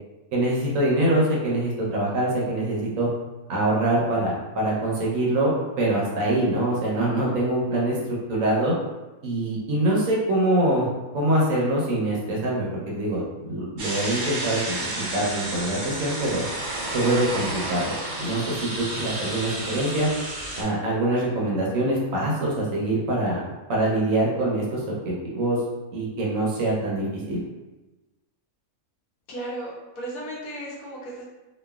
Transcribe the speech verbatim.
que necesito dinero, sé que necesito trabajar, sé que necesito ahorrar para para conseguirlo, pero hasta ahí, ¿no? O sea, no no tengo un plan estructurado y y no sé cómo cómo hacerlo sin estresarme, porque te digo, lo lo he intentado con explicarlo y con relajación, pero se vuelve complicado. No sé si tú tengas alguna sugerencia, a algunas recomendaciones, pasos a seguir para para lidiar con estos objetivos y que no sea tan difícil. Claro, precisamente es como que este